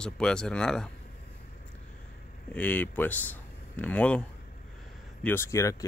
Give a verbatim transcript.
no se puede hacer nada. Y pues, de modo, Dios quiera que